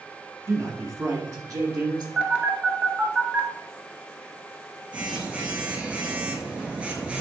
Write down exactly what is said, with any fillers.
Do not be frightened, J Dears.